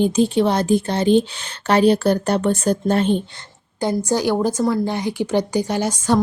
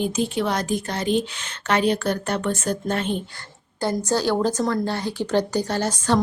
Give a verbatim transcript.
निधी किंवा अधिकारी कार्यकर्ता बसत नाही. त्यांचं एवढंच म्हणणं आहे की प्रत्येकाला सम